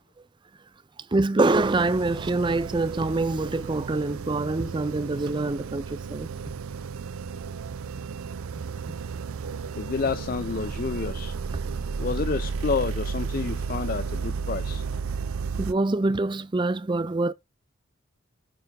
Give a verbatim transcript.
We split our time a few nights in a charming boutique hotel in Florence and then the villa in the countryside. The villa sounds luxurious. Was it a splurge or something you found at a good price? It was a bit of splash but worth